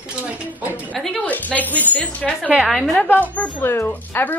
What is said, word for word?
Like, oh, I think it would, like with this dress. Okay, I'm gonna vote for blue. Everyone